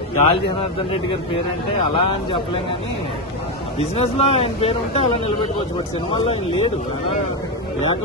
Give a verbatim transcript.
గాలి జనార్దన్ రెడ్డి గారి పేరు అంటే అలా అని చెప్పలేం కానీ బిజినెస్ లో ఆయన పేరు ఉంటే అలా నిలబెట్టుకోవచ్చు. బట్ సినిమాల్లో ఆయన లేడు. అలా